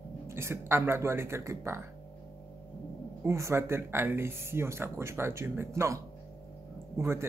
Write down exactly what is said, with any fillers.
Et cette âme-là doit aller quelque part. Où va-t-elle aller si on ne s'accroche pas à Dieu maintenant? Où va-t-elle